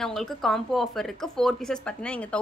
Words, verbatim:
உங்களுக்கு combo offer இருக்குது. Four pieces பார்த்தீங்கன்னா நீங்கள்